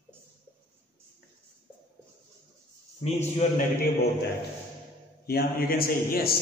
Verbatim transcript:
means you are negative about that. Yeah, you can say yes,